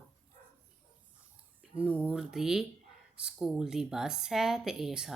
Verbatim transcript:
ਨੂਰ ਦੀ school ਦੀ ਬੱਸ ਹੈ ਤੇ ਇਹ